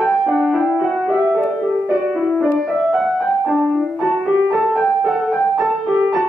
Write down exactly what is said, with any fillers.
(no speech)